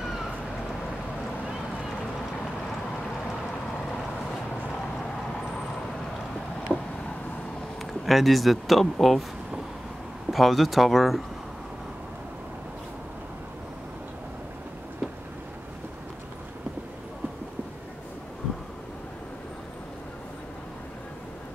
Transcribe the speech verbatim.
And this is the top of Powder Tower.